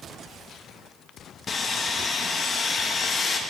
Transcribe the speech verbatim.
(no speech)